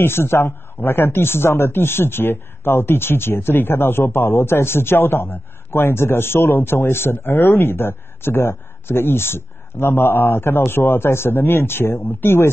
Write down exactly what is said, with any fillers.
第四章，我们来看第四章的第四节到第七节，这里看到说保罗再次教导呢关于这个收容成为神儿女的这个这个意思。那么啊、呃，看到说在神的面前，我们地位